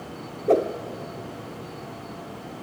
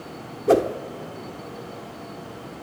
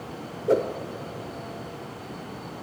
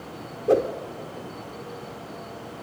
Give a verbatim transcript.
(no speech)